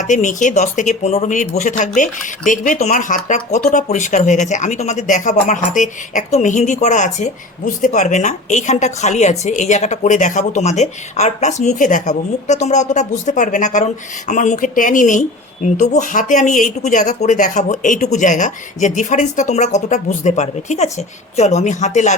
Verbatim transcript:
হাতে মেখে দশ থেকে পনেরো মিনিট বসে থাকবে, দেখবে তোমার হাতটা কতটা পরিষ্কার হয়ে গেছে। আমি তোমাদের দেখাবো, আমার হাতে এক তো মেহেন্দি করা আছে, বুঝতে পারবে না, এইখানটা খালি আছে, এই জায়গাটা করে দেখাবো তোমাদের, আর প্লাস মুখে দেখাবো। মুখটা তোমরা অতটা বুঝতে পারবে না কারণ আমার মুখে ট্যানই নেই, তবু হাতে আমি এইটুকু জায়গা করে দেখাবো, এইটুকু জায়গা, যে ডিফারেন্সটা তোমরা কতটা বুঝতে পারবে। ঠিক আছে, চলো আমি হাতে